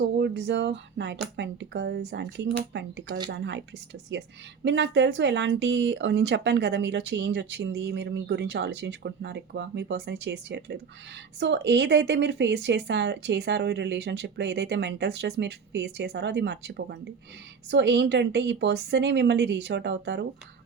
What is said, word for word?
Swords, uh, Knight of Pentacles and King of Pentacles and High Priestess. Yes, మీరు నాకు తెలుసు ఎలాంటి నేను చెప్పాను కదా మీలో చేంజ్ వచ్చింది, మీరు మీ గురించి ఆలోచించుకుంటున్నారు, ఎక్కువ మీ పర్సన్ చేసి చేయట్లేదు. సో ఏదైతే మీరు ఫేస్ చేశారు చేశారో ఈ రిలేషన్షిప్లో, ఏదైతే మెంటల్ స్ట్రెస్ మీరు ఫేస్ చేశారో అది మర్చిపోకండి. సో ఏంటంటే ఈ పర్సనే మిమ్మల్ని రీచ్ అవుట్ అవుతారు.